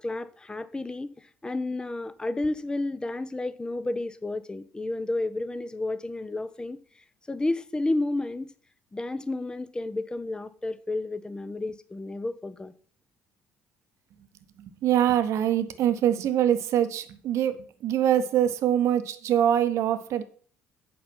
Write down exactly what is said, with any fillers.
clap happily, and uh, adults will dance like nobody is watching, even though everyone is watching and laughing. So these silly moments, dance moments, can become laughter filled with the memories you never forgot. Yeah, right. And festival is such give give us uh, so much joy, laughter,